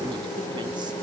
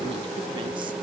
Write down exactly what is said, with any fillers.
movements